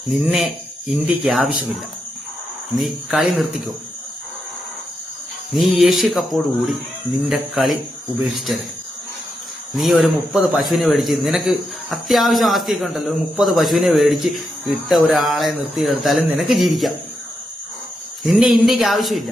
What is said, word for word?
നിന്നെ ഇന്ത്യക്ക് ആവശ്യമില്ല. നീ കളി നിർത്തിക്കോ. നീ ഏഷ്യ കപ്പോടുകൂടി നിന്റെ കളി ഉപേക്ഷിച്ചത്. നീ ഒരു മുപ്പത് പശുവിനെ മേടിച്ച്, നിനക്ക് അത്യാവശ്യം ആസ്തിയൊക്കെ ഉണ്ടല്ലോ, മുപ്പത് പശുവിനെ മേടിച്ച് ഇട്ട ഒരാളെ നിർത്തിയെടുത്താലും നിനക്ക് ജീവിക്കാം. നിന്നെ ഇന്ത്യക്ക് ആവശ്യമില്ല.